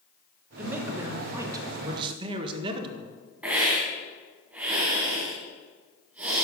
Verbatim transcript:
And make a better fight, where despair is inevitable.